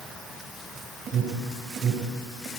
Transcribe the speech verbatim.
(no speech)